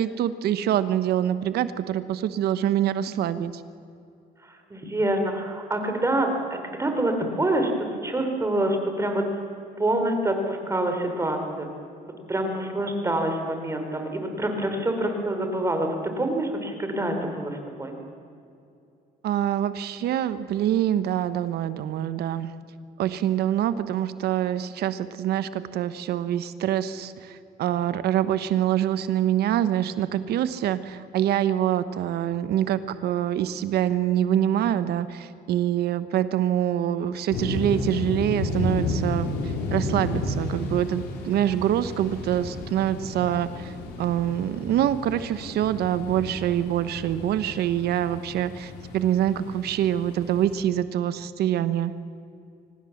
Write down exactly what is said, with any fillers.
И тут еще одно дело напрягает, которое, по сути, должно меня расслабить. Верно. А когда, когда было такое, что ты чувствовала, что прям вот полностью отпускала ситуацию? Вот прям наслаждалась моментом и вот про, про все, про все забывала. Вот ты помнишь вообще, когда это было с тобой? А, вообще, блин, да, давно, я думаю, да. Очень давно, потому что сейчас это, знаешь, как-то все весь стресс а, р- рабочий наложился на меня, знаешь, накопился, а я его-то никак э, из себя не вынимаю, да, и поэтому все тяжелее и тяжелее становится расслабиться, как бы этот, знаешь, груз как будто становится, ам, ну, короче, все, да, больше и больше и больше, и я вообще теперь не знаю, как вообще вы тогда выйти из этого состояния.